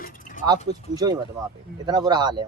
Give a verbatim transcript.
आप कुछ पूछो ही मत, वहाँ पे इतना बुरा हाल है।